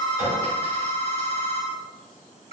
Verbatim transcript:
(no speech)